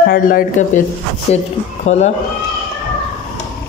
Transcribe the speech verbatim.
headlight का पेच खोला,